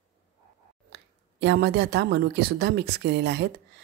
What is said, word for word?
यामध्ये आता मनुकेसुद्धा मिक्स केलेले आहेत.